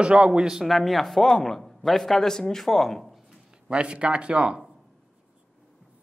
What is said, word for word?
eu jogo isso na minha fórmula, vai ficar da seguinte forma. Vai ficar aqui, ó.